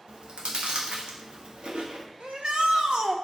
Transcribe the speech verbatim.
(no speech)